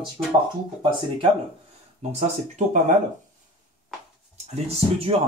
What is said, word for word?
un petit peu partout pour passer les câbles. Donc ça, c'est plutôt pas mal. Les disques durs,